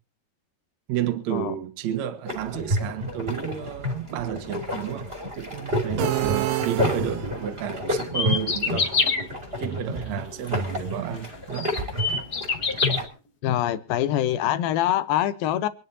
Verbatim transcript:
Liên tục từ Ờ. chín giờ à, tám rưỡi sáng tới, ơ, ba giờ chiều, đúng không? Thì đấy là vì cái thời lượng mà cả shipper cũng đợi khi người đợi hàng sẽ hoàn thành được vào ăn đó. Rồi, vậy thì ở nơi đó, ở chỗ đó